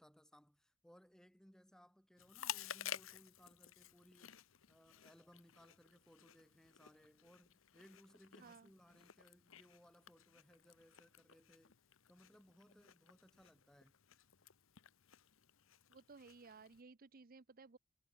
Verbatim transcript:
उठता था सांप। और एक दिन जैसे आप कह रहे हो ना, एक दिन फ़ोटो निकाल करके पूरी एल्बम निकाल करके फ़ोटो देख रहे हैं सारे, और एक दूसरे की हंसी उड़ा रहे हैं कि ये वो वाला फ़ोटो है जब ऐसे कर रहे थे। तो मतलब बहुत बहुत अच्छा लगता है। वो तो है ही यार, यही तो चीजें पता है